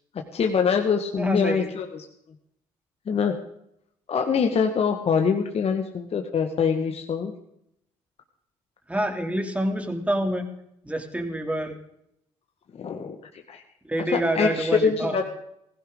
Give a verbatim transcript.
अच्छे बनाए तो हाँ, सुनने में नहीं। अच्छा हो तो सुनो, है ना? और नहीं अच्छा तो हॉलीवुड के गाने सुनते हो थोड़ा-सा इंग्लिश सॉन्ग? हाँ, इंग्लिश सॉन्ग भी सुनता हूँ मैं, जस्टिन बीबर, अरे भाई! लेडी अच्छा गागा, एड दुआ शेरन के लिपा। गाने